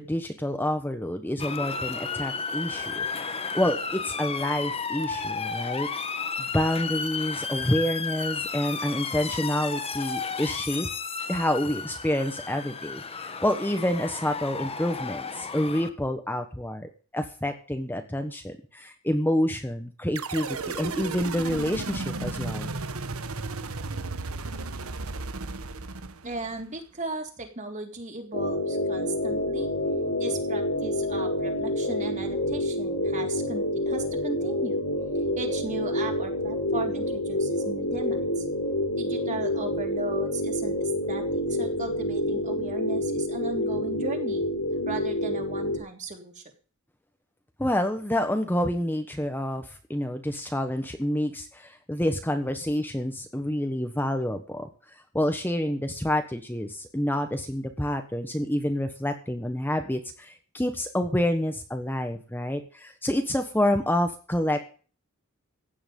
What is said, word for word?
digital overload is a modern attack issue. Well, it's a life issue, right? Boundaries, awareness, and unintentionality is shape how we experience every day. Well, even a subtle improvements ripple outward, affecting the attention, emotion, creativity, and even the relationship as well. And because technology evolves constantly, this practice of reflection and adaptation has, conti- has to continue. Each new app or platform introduces new demands. Digital overloads isn't static, so cultivating awareness is an ongoing journey rather than a one time solution. Well, the ongoing nature of, you know, this challenge makes these conversations really valuable. While sharing the strategies, noticing the patterns, and even reflecting on habits keeps awareness alive, right? So it's a form of collective